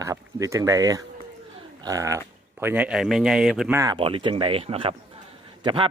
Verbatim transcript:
นะครับหรือจังใดอ่าพ่อใหญ่ไอ้แม่ใหญ่เพิ่นมาบอกหรือจังใดนะครับจะพา